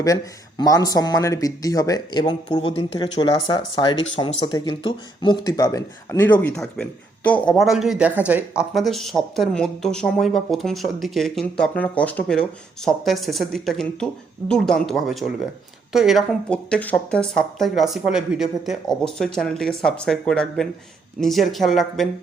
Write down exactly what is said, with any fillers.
করবেন, মান সম্মানের বৃদ্ধি হবে এবং পূর্বদিন থেকে চলে আসা শারীরিক সমস্যা থেকে কিন্তু মুক্তি পাবেন, নিরোগী থাকবেন। তো ওভারঅল যদি দেখা যায় আপনাদের সপ্তাহের মধ্য সময় বা প্রথম দিকে কিন্তু আপনারা কষ্ট পেলেও সপ্তাহের শেষের দিকটা কিন্তু দুর্দান্তভাবে চলবে। তো এরকম প্রত্যেক সপ্তাহে সাপ্তাহিক রাশিফলের ভিডিও পেতে অবশ্যই চ্যানেলটিকে সাবস্ক্রাইব করে রাখবেন। নিজের খেয়াল রাখবেন।